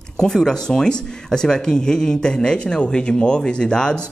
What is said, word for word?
configurações, aí você vai aqui em rede de internet, né, ou rede de móveis e dados,